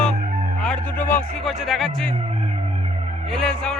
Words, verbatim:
আর দুটো বক্স কি করছে দেখাচ্ছি। এল এল সাউন্ড